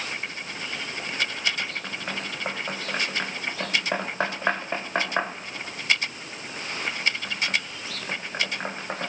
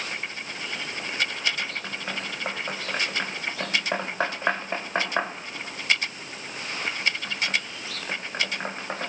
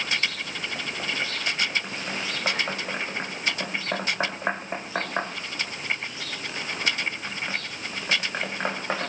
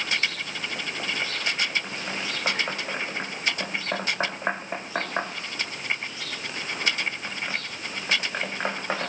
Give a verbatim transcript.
(no speech)